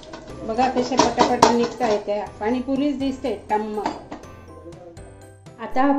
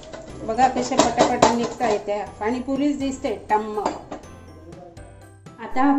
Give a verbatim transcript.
बघा कशा पटापट निघता येत्या, पाणीपुरीच दिसते टम्म. आता